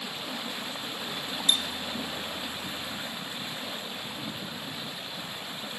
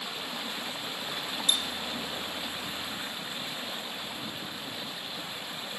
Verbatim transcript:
(no speech)